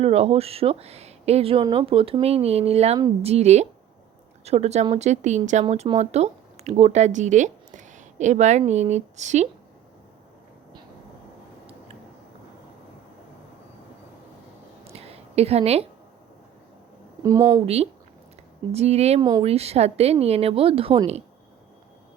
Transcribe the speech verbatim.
রহস্য। এর জন্য প্রথমেই নিয়ে নিলাম জিরে, ছোটো চামচে তিন চামচ মতো গোটা জিরে। এবার নিয়ে নিচ্ছি এখানে মৌরি, জিরে মৌরির সাথে নিয়ে নেব ধনে।